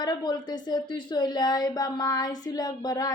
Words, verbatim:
আমারও বলতেছে তুই চলে আয় বা মা আইছিল একবার